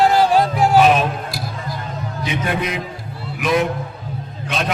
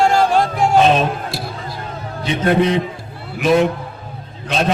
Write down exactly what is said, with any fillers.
जितने भी लोग